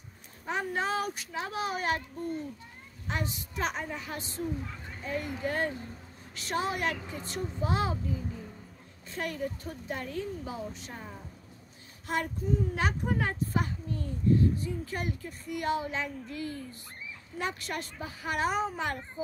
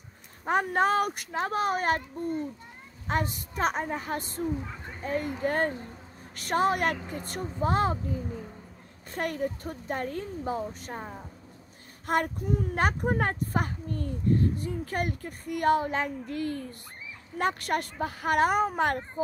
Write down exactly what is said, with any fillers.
غمناک نباید بود از طعن حسود ای دل، شاید که چو وابینی خیر تو در این باشد. هر کو نکند فهمی زین کلک خیال انگیز، نقشش به حرام ار